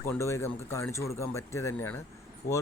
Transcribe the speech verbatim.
കൊണ്ടുപോയി നമുക്ക് കാണിച്ചു കൊടുക്കാൻ പറ്റിയ തന്നെയാണ്.